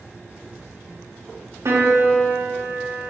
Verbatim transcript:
(no speech)